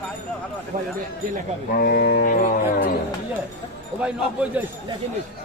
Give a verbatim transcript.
ভালো আছে যে লেখা ও ভাই নব্বই দেশ লেখে নিস